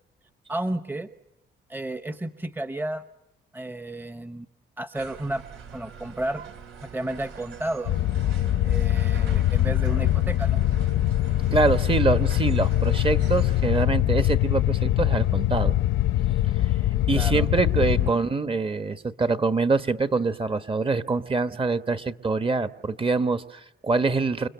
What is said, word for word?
Aunque eh, eso implicaría eh, hacer una, bueno, comprar prácticamente al contado eh, en vez de una hipoteca, ¿no? Claro, sí, lo- sí, los proyectos, generalmente ese tipo de proyectos es al contado. Y Claro, siempre que con, eh, eso te recomiendo, siempre con desarrolladores de confianza de trayectoria, porque digamos, ¿cuál es el